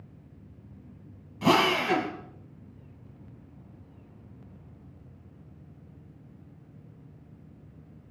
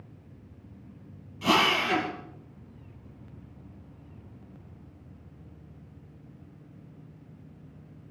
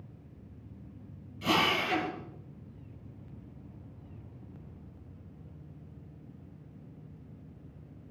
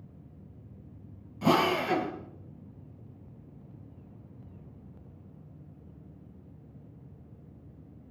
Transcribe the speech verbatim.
(no speech)